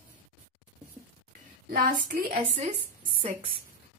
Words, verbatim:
Lastly, S is six.